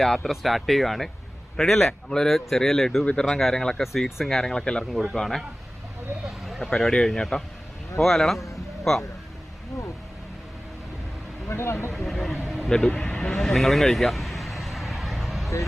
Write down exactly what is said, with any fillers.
യാത്ര സ്റ്റാർട്ട് ചെയ്യുവാണ്. റെഡി അല്ലേ? നമ്മളൊരു ചെറിയ ലഡു വിതരണം കാര്യങ്ങളൊക്കെ സ്വീറ്റ്സും കാര്യങ്ങളൊക്കെ എല്ലാവർക്കും കൊടുക്കുവാണ്. പരിപാടി കഴിഞ്ഞു കേട്ടോ. പോകാലടാ, പോവാം. ലഡു നിങ്ങളും കഴിക്കാം.